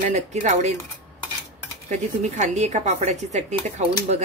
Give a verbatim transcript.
मला नक्कीच आवडेल. कधी तुम्ही खाल्ली आहे का पापडाची चटणी तर खाऊन बघा.